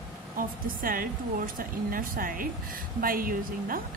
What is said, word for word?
of the cell towards the inner side by using the